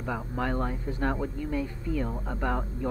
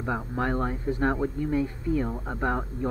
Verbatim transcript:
about my life is not what you may feel about your